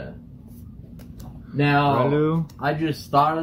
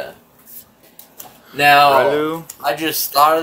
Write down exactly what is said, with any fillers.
Now, Relu. I just thought of